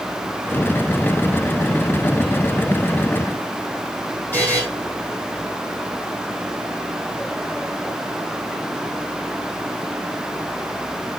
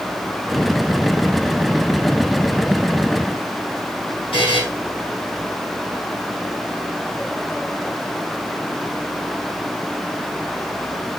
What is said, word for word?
(no speech)